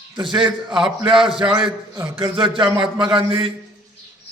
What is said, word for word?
तसेच आपल्या शाळेत कर्जतच्या महात्मा गांधी